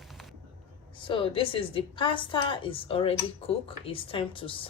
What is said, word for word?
So this is the pasta is already cooked. It's time to serve.